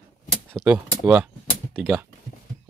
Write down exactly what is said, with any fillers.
Satu, dua, tiga.